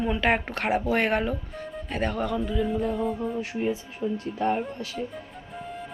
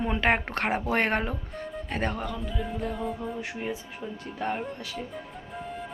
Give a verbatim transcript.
মনটা একটু খারাপ হয়ে গেল। দেখো এখন দুজন মিলে এখন শুয়েছে সঞ্চিতার পাশে।